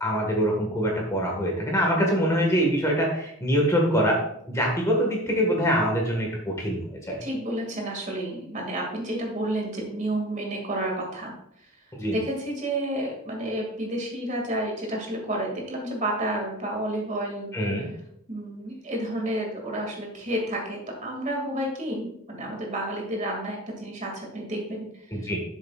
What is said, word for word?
আমাদের ওরকম খুব একটা পড়া হয়ে থাকে না। আমার কাছে মনে হয় যে এই বিষয়টা নিয়ন্ত্রণ করা জাতিগত দিক থেকে বোধহয় আমাদের জন্য একটু কঠিন হয়ে যায়। ঠিক বলেছেন আসলেই। মানে আপনি যেটা বললেন যে নিয়ম মেনে করার কথা। জি। দেখেছি যে মানে বিদেশিরা যায় যেটা আসলে করে দেখলাম যে বাটার বা অলিভ অয়েল হুম, উম এ ধরনের ওরা আসলে খেয়ে থাকে। তো আমরা হয় কি মানে আমাদের বাঙালিদের রান্নায় একটা জিনিস আছে আপনি দেখবেন জি।